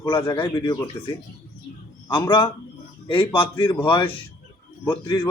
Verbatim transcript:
খোলা জায়গায় ভিডিও করতেছি। আমরা এই পাত্রীর বয়স বত্রিশ